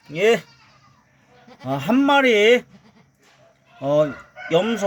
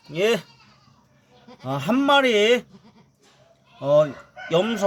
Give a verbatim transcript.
예, 아, 한 마리 어, 염소